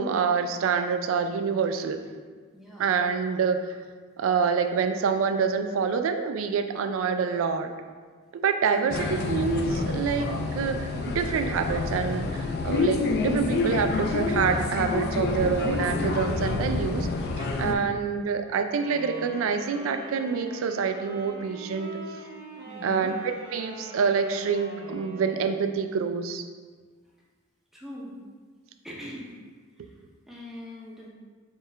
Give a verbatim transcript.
our standards are universal, and uh, uh, like when someone doesn't follow them, we get annoyed a lot. But diversity means like uh, different habits, and uh, like different people have different ha- habits of their own and rhythms and values. And uh, I think like recognizing that can make society more patient, and pet peeves uh, like shrink um, when empathy grows. True. And